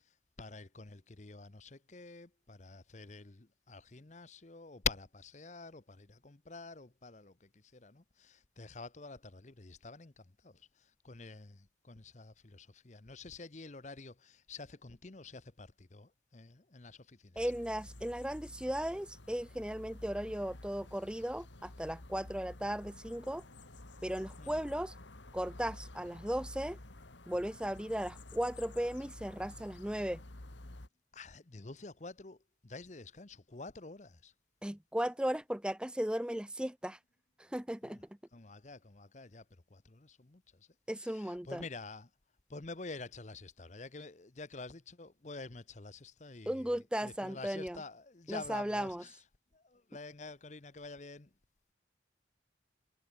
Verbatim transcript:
para ir con el crío a no sé qué, para hacer el al gimnasio, o para pasear, o para ir a comprar, o para lo que quisiera, ¿no? Te dejaba toda la tarde libre y estaban encantados con, el, con esa filosofía. No sé si allí el horario se hace continuo o se hace partido eh, en las oficinas. En las, en las grandes ciudades es generalmente horario todo corrido, hasta las cuatro de la tarde, cinco, pero en los pueblos cortás a las doce, volvés a abrir a las cuatro pm y cerrás a las nueve. De doce a cuatro dais de descanso, cuatro horas. Eh, cuatro horas porque acá se duerme la siesta. Como acá, como acá, ya, pero cuatro horas son muchas, ¿eh? Es un montón. Pues mira, pues me voy a ir a echar la siesta ahora, ya que, ya que lo has dicho, voy a irme a echar la siesta. Y, un gustazo, Antonio. Siesta, nos hablamos. hablamos. Venga, Corina, que vaya bien.